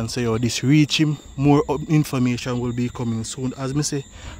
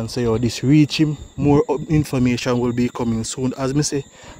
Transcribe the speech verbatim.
And so yo, this reach him, more information will be coming soon. As me say,